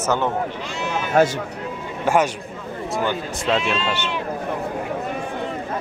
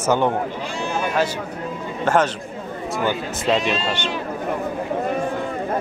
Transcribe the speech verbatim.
صالون الحاجب الحاجب تبارك السلعه ديال الحاجب.